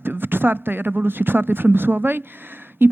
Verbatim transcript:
w czwartej rewolucji czwartej przemysłowej.